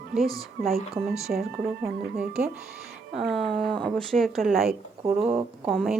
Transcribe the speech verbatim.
please like comment share করো বন্ধুদেরকে, অবশ্যই একটা লাইক করো, কমেন্ট